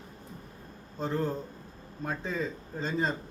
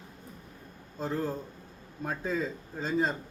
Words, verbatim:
ஒரு மட்டு இளைஞர்